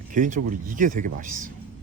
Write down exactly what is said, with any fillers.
개인적으로 이게 되게 맛있어.